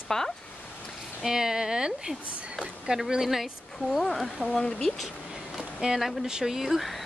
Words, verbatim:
spa, and it's got a really nice pool along the beach, and I'm going to show you